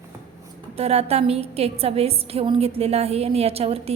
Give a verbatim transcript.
तर आता मी केकचा बेस ठेवून घेतलेला आहे आणि याच्यावरती